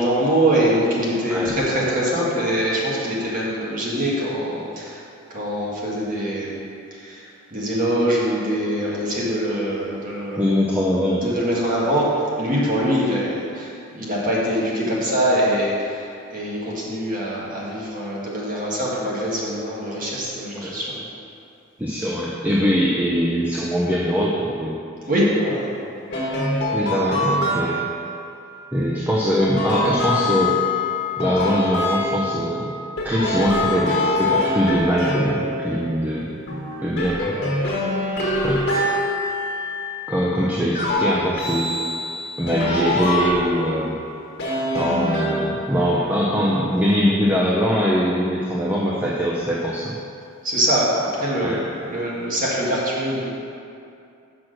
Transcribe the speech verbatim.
normaux et donc il était Ouais. très très très simple et je pense qu'il était même gêné quand, quand on faisait des, des éloges ou des, on essayait de le, de, le Oui, mettre en avant. de- de le mettre en avant. Lui, pour lui, il n'a pas été éduqué comme ça et, et il continue à, à vivre de manière simple malgré son énorme richesse, j'en suis sûr. C'est sûr, ouais. Et oui, et il est sûrement bien heureux, quoi. Et- Oui, voilà. Oui, t'as raison. Et, et je pense, euh, après, je pense, euh, là, moi, généralement, je pense, euh, très souvent, je fais c'est par plus de mal que, que de, de bien, quoi. Ouais. Comme, comme tu l'as expliqué, hein, quand c'est mal géré ou, euh, quand, euh, bon, quand, quand gagner beaucoup d'argent et le mettre en avant, bah, ça attire aussi l'attention. C'est ça. Après, Ouais. le, le- le cercle vertueux